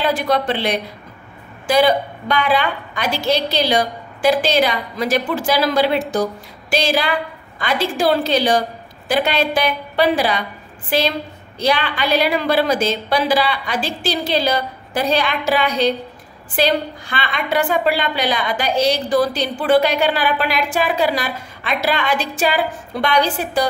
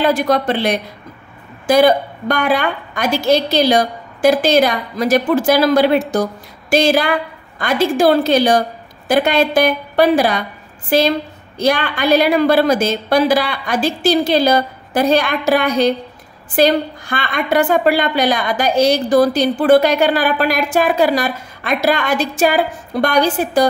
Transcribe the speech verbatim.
Logic वापरलंय तर बारा अधिक एक केलं तर तेरा म्हणजे पुढचा नंबर भेटतो. तेरा अधिक दोन केलं तर काय येतंय पंधरा. सेम या आलेल्या नंबरमध्ये पंधरा अधिक तीन केलं तर हे अठरा आहे. सेम हा अठरा सापडला आपल्याला. आता एक दोन तीन पुढं काय करणार आपण ॲड चार करणार. अठरा अधिक चार बावीस येतं.